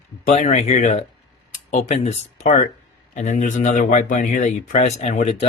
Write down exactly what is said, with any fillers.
button right here to open this part, and then there's another white button here that you press, and what it does